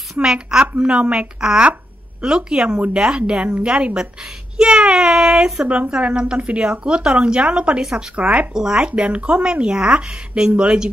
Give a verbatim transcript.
make up no make up, look yang mudah dan gak ribet. Yeay! Sebelum kalian nonton video aku, tolong jangan lupa di subscribe, like, dan komen ya. Dan boleh juga